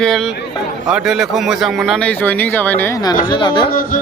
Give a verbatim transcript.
Art होलेखौ मोजां मोननानै जयनिं जाबाय नै नायनानै लादो।